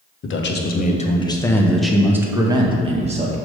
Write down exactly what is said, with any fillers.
The Duchess was made to understand that she must prevent any sudden